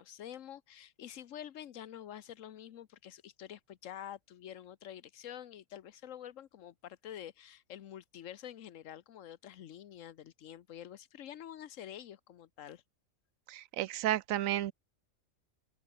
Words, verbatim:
conocemos, y si vuelven ya no va a ser lo mismo porque sus historias pues ya tuvieron otra dirección y tal vez solo vuelvan como parte de el multiverso en general, como de otras líneas del tiempo y algo así, pero ya no van a ser ellos como tal. Exactamente.